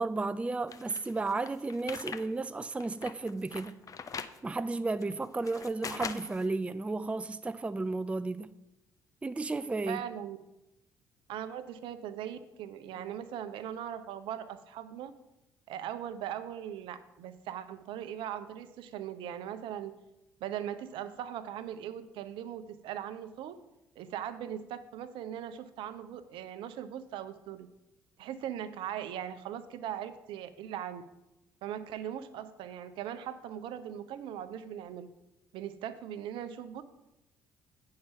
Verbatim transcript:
بعضيها، بس بقى عادة الناس ان الناس اصلا استكفت بكده، محدش بقى بيفكر يروح يزور حد فعليا، هو خلاص استكفى بالموضوع دي ده. انت شايفة ايه؟ فعلا. انا برضو شايفه زيك، يعني مثلا بقينا نعرف اخبار اصحابنا آه، اول باول، بس عن طريق ايه بقى؟ عن طريق السوشيال ميديا. يعني مثلا بدل ما تسال صاحبك عامل ايه وتكلمه وتسال عنه صوت، ساعات بنستكفى مثلا ان انا شفت عنه بو... آه، نشر بوست او ستوري، تحس انك عا... يعني خلاص كده عرفت ايه اللي عنده، فما تكلموش اصلا. يعني كمان حتى مجرد المكالمه ما عدناش بنعمله، بنستكفى باننا نشوف بوست